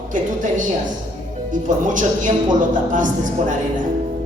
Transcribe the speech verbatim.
que tú tenías y por mucho tiempo lo tapaste con arena.